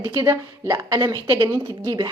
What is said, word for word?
قد كده، لا انا محتاجه ان انت تجيبي